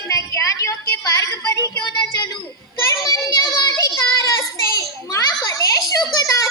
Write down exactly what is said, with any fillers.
मैं ज्ञानियों के मार्ग पर ही क्यों न चलूं? कर्मण्यवाधिकारस्ते मा फलेषु कदाचन।